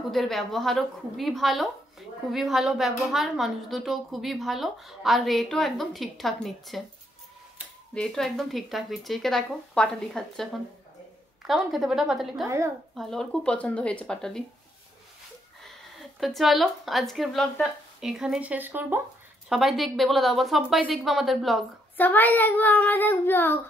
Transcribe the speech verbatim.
ওদের ব্যবহারও খুবই ভালো, খুবই ভালো ব্যবহার, মানুষ দুটো খুবই ভালো, আর রেটও একদম ঠিকঠাক নিচ্ছে, রেটও একদম ঠিকঠাক দিচ্ছে। একে দেখো পাটালি খাচ্ছে এখন। কেমন খেতে বেটা পাটালিটা? ভালো, ওর খুব পছন্দ হয়েছে পাটালি। তো চলো আজকের ব্লগটা এখানে শেষ করব। সবাই দেখবে, বলে দাও, সবাই দেখবে আমাদের ব্লগ, সবাই দেখবে আমাদের ব্লগ।